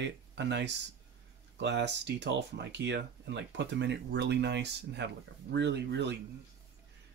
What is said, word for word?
a nice glass Detol from IKEA and like put them in it really nice and have like a really really